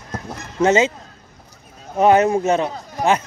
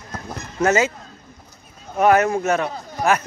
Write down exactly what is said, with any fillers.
Na late? Oh, ayaw maglaro. Ah.